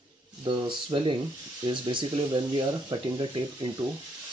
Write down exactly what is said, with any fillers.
The swelling is basically when we are cutting the tape into